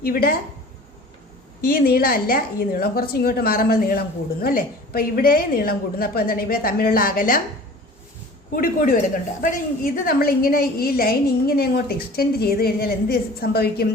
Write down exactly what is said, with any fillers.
ഇവിടെ ഈ നീളമല്ല ഈ നീളം, കുറച്ച് ഇങ്ങോട്ട് മാറുമ്പോൾ നീളം കൂടുന്നു അല്ലേ. അപ്പോൾ ഇവിടെ നീളം കൂടുന്നു. അപ്പോൾ എന്താണ് ഇവ തമ്മിലുള്ള അകലം കൂടിക്കൂടി വരുന്നുണ്ട്. അപ്പോൾ ഇത് നമ്മൾ ഇങ്ങനെ ഈ ലൈൻ ഇങ്ങനെ അങ്ങോട്ട് എക്സ്റ്റെൻഡ് ചെയ്ത് കഴിഞ്ഞാൽ എന്ത് സംഭവിക്കും?